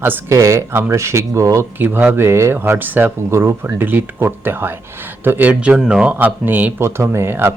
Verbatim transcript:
আজকে আমরা শিখব কিভাবে হোয়াটসঅ্যাপ গ্রুপ ডিলিট করতে হয়। তো এর জন্য আপনি প্রথমে